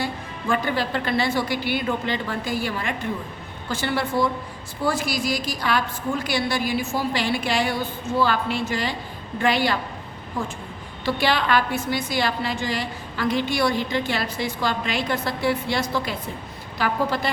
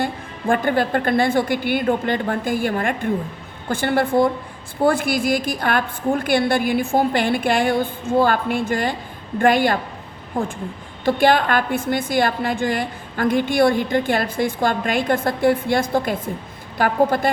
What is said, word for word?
Water vapour condense होकर T droplet बनते हैं, ये हमारा ट्रू है। क्वेश्चन नंबर फोर, सपोज कीजिए कि आप स्कूल के अंदर यूनिफॉर्म पहन के आए, उस वो आपने जो है ड्राई आप हो चुके, तो क्या आप इसमें से अपना जो है अंगीठी और हीटर की हेल्प से इसको आप ड्राई कर सकते हो? यस, तो कैसे? तो आपको पता है